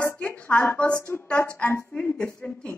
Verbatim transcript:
Skin helps us to touch and feel different things.